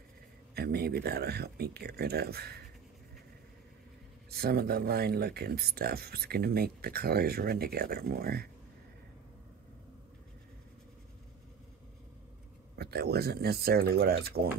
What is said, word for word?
And maybe that'll help me get rid of some of the line looking stuff. It's going to make the colors run together more. But that wasn't necessarily what I was going